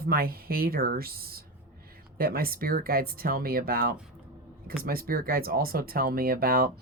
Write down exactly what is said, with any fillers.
my haters that my spirit guides tell me about, because my spirit guides also tell me about